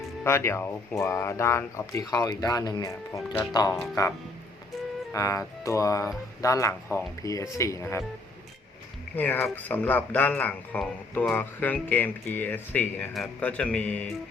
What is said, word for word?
ก็เดี๋ยวหัวด้านออปติคอลอีกด้านหนึ่งเนี่ยผมจะต่อกับตัวด้านหลังของ พี เอส โฟร์ นะครับนี่นะครับสำหรับด้านหลังของตัวเครื่องเกม พี เอส โฟร์ นะครับก็จะมี